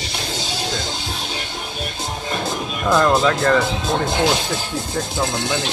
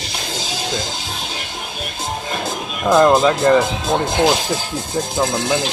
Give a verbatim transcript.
All right, well, that got us twenty-four sixty-six on the mini.